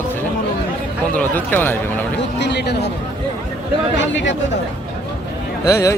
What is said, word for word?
পনেরো। দুধ কেমন আসবে মোটামুটি? দুধ তিন লিটার হবে। তিন লিটার তো দাও। এই